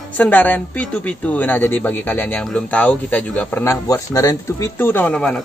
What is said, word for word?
Sendaren pitu-pitu. Nah, jadi bagi kalian yang belum tahu, kita juga pernah buat sendaren pitu-pitu, teman-teman.